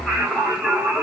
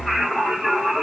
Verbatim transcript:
(no speech)